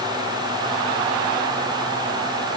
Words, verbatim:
(no speech)